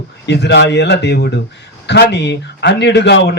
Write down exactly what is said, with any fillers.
ఇజ్రాయేలు దేవుడు. కానీ అన్యుడుగా ఉన్న